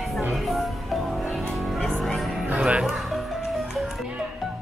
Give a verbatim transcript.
This way. Bye.